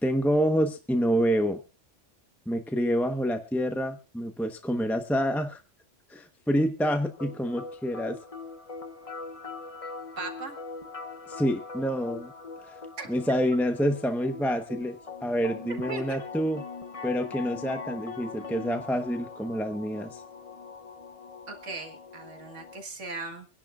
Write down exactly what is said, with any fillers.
Tengo ojos y no veo. Me crié bajo la tierra. Me puedes comer asada, frita y como quieras. Papa. Sí, no. Mis adivinanzas están muy fáciles. A ver, dime una tú, pero que no sea tan difícil, que sea fácil como las mías. Ok, a ver, una que sea